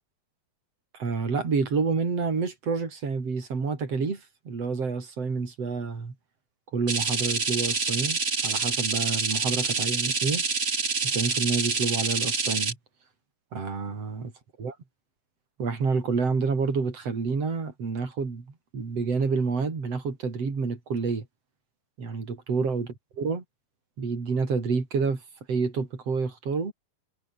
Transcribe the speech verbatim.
آآ لأ بيطلبوا منا مش projects يعني بيسموها تكاليف، اللي هو زي assignments بقى كل محاضرة يطلبوا assignment على حسب بقى المحاضرة كانت عن إيه، تسعين في المِيّة بيطلبوا عليها الassignment آآ وإحنا الكلية عندنا برضه بتخلّينا ناخد بجانب المواد بناخد تدريب من الكلية، يعني دكتور أو دكتورة بيدّينا تدريب كده في أي topic هو يختاره.